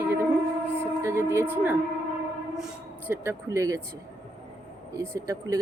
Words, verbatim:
এই যে দেখুন সেটটা যে দিয়েছি না, সেটটা খুলে গেছে, এই সেটটা খুলে